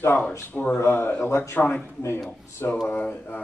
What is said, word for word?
dollars for uh, electronic mail. So. Uh, uh,